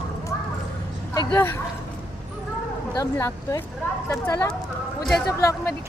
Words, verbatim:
दम लागतोय. तर चला उद्याच्या ब्लॉगमध्ये